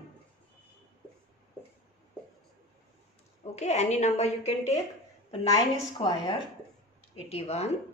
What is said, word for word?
Okay, any number you can take. So nine square, eighty-one.